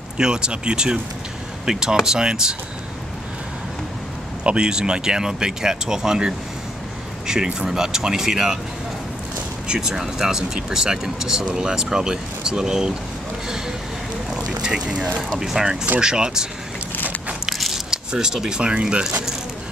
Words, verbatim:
Yo, what's up YouTube? Big Tom Science. I'll be using my Gamma Big Cat twelve hundred, shooting from about twenty feet out. Shoots around a thousand feet per second, just a little less probably. It's a little old. I'll be taking a, I'll be firing four shots. First I'll be firing the